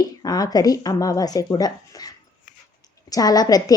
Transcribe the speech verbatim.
ఆఖరి అమావాస్య కూడా. చాలా ప్రత్యేక